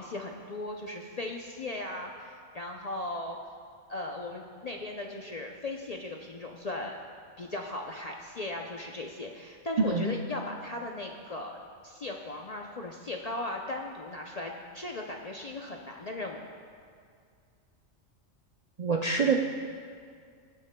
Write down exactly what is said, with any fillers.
蟹很多，就是飞蟹呀，然后呃我们那边的就是飞蟹这个品种算比较好的海蟹呀，就是这些。但是我觉得要把它的那个蟹黄啊或者蟹膏啊单独拿出来，这个感觉是一个很难的任务。我吃的